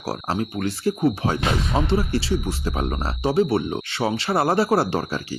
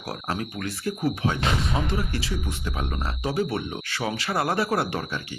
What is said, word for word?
আমি পুলিশকে খুব ভয় পাই। অন্তরা কিছুই বুঝতে পারলো না, তবে বলল সংসার আলাদা করার দরকার কি?